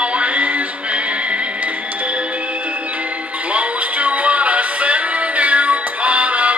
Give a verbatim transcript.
Close to what I send you.